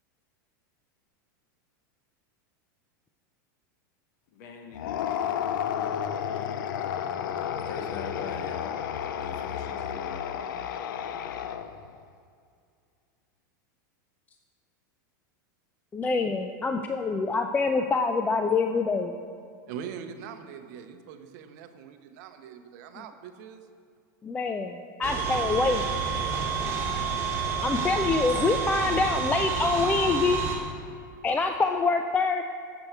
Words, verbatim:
Bene. Man, I'm telling you, I fantasize about it every day. And we ain't even get nominated yet. You're supposed to be saving that for when you get nominated. Be like, I'm out, bitches. Man, I can't wait. I'm telling you, if we find out late on Wednesday and I come to work Thursday,